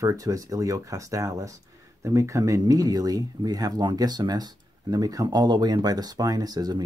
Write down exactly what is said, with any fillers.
referred to as iliocostalis. Then we come in medially, and we have longissimus, and then we come all the way in by the spinuses, and we